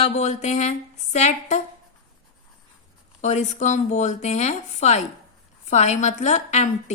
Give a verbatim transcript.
बोलते हैं सेट और इसको हम बोलते हैं फाई। फाई मतलब एम्प्टी।